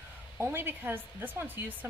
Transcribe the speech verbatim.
only because this one's used some